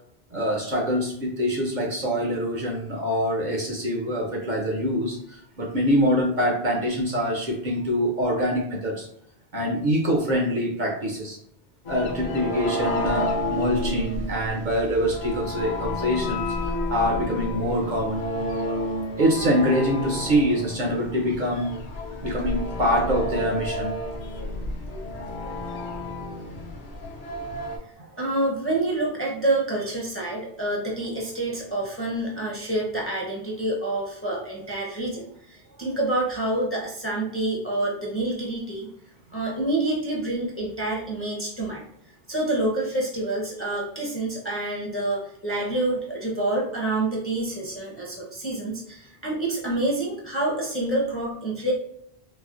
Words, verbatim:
uh, struggles with issues like soil erosion or excessive uh, fertilizer use. But many modern pa- plantations are shifting to organic methods and eco-friendly practices. Uh, drip irrigation, uh, mulching, and biodiversity conser- conservations are becoming more common. It's encouraging to see sustainability become becoming part of their mission. Uh, when you look at the culture side, uh, the tea estates often uh, shape the identity of uh, entire region. Think about how the Assam tea or the Nilgiri tea uh, immediately bring entire image to mind. So the local festivals, uh, kissings, and the livelihood revolve around the tea season, uh, so seasons, and it's amazing how a single crop influences